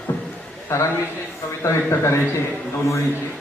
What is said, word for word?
सरांविषयी कविता व्यक्त करायची दोन ओळींची.